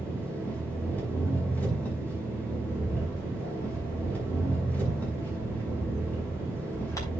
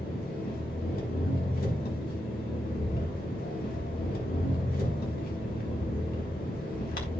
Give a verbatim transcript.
(no speech)